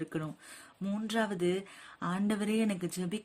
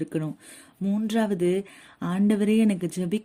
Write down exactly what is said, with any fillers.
இருக்கணும். மூன்றாவது, ஆண்டவரே எனக்கு ஜெபிக்க